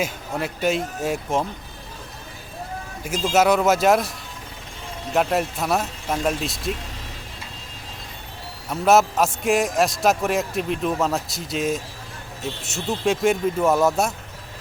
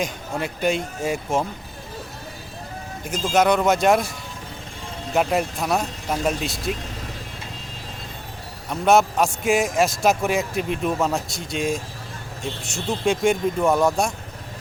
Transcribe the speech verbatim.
অনেকটাই কম। এটা কিন্তু গারোর বাজার, ঘাটাইল থানা, টাঙ্গাইল ডিস্ট্রিক্ট। আমরা আজকে এক্সট্রা করে একটি ভিডিও বানাচ্ছি যে শুধু পেঁপের ভিডিও আলাদা,